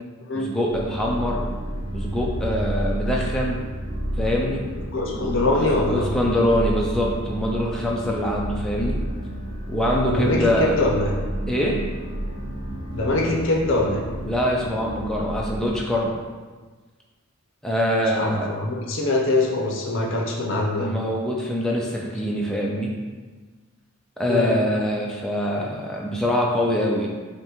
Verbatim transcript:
وسجق محمر وسجق آه، مدخن، فاهمني؟ اسكندراني ولا واسكندراني بالظبط، هم دول الخمسه اللي عنده، فاهمني؟ وعنده ملك كبده. الكبده ولا ايه؟ ايه؟ ده ملك الكبده ولا ايه؟ لا اسمه عم كرم، آه، سندوتش كرم. مش عارف، آه، انا ممكن سمعت اسمه بس ما اكلتش من عنده يعني. موجود في ميدان السكيني، فاهمني؟ امم. آه ف بصراحه قوي قوي.